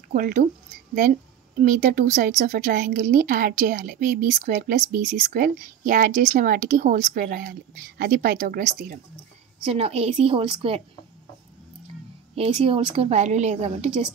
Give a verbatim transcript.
Equal to then మిగతా two sides of a ట్రయాంగిల్ని add చేయాలి. AB square plus BC square, add చేసిన వాటికి whole square రాయాలి. అది పైథాగరస్ థీరం. సో నా AC whole square AC whole square value లేదు కాబట్టి జస్ట్